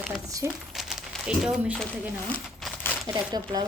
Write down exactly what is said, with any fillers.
দেখাচ্ছে, এটাও মিশো থেকে নেওয়া। এটা একটা ব্লাউজ